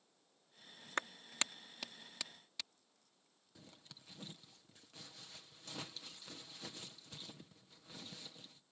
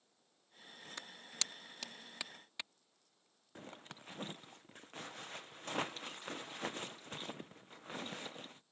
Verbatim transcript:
(no speech)